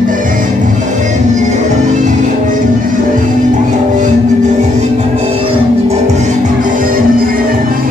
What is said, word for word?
(no speech)